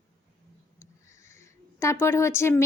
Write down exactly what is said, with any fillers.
তারপর হচ্ছে